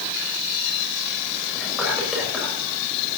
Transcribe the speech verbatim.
Grab it, take it.